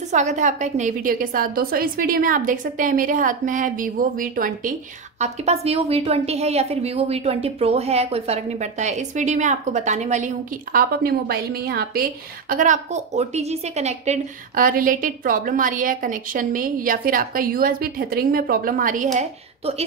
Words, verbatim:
स्वागत है आपका एक नई वीडियो के साथ। दोस्तों इस वीडियो में आप देख सकते हैं मेरे हाथ में है वीवो वी ट्वेंटी। आपके पास वीवो वी ट्वेंटी है या फिर वीवो वी ट्वेंटी प्रो है, कोई फर्क नहीं पड़ता है। इस वीडियो में आपको बताने वाली हूं कि आप अपने मोबाइल में यहाँ पे अगर आपको ओटीजी से कनेक्टेड रिलेटेड प्रॉब्लम आ रही है कनेक्शन में, या फिर आपका यूएसबी टेथरिंग में प्रॉब्लम आ रही है, तो इस